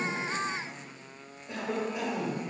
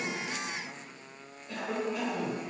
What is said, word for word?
(no speech)